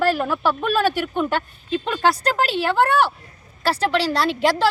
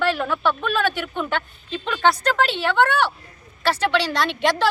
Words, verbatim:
దుబాయ్లోనో పబ్బుల్లోనో తిరుక్కుంటా ఇప్పుడు కష్టపడి ఎవరో కష్టపడిన దానికి గెద్ద